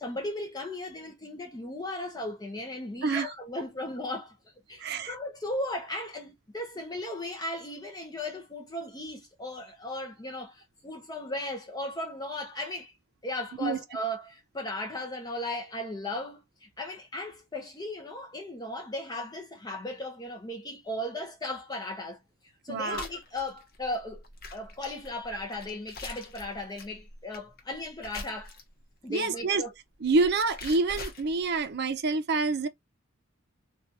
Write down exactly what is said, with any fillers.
somebody will come here, they will think that you are a South Indian and we are someone from North. I'm like, so what? And uh, the similar way, I'll even enjoy the food from East, or or you know, food from West or from North. I mean, yeah, of course, Yes. uh, parathas and all. I I love. I mean, and especially you know, in North they have this habit of you know making all the stuffed parathas. So they'll Wow. make uh, uh, uh, cauliflower paratha, they'll make cabbage paratha, they'll make uh, onion paratha, they'll Yes, make yes. uh, You know, even me and myself as